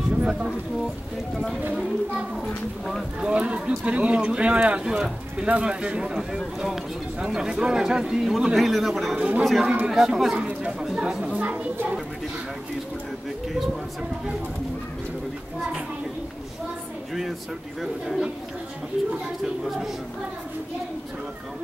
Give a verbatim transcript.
वो तो नहीं लेना पड़ेगा। कमेटी बिठा के इसको देख के इसको आंसर जो ये सब क्लियर हो जाएगा, अब इसको नेक्स्ट ईयर उसके बाद काम